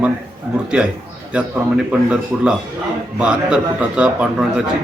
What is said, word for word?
मूर्ती आहे. त्याचप्रमाणे पंढरपूरला बहात्तर फुटाचा पांडुरंगाची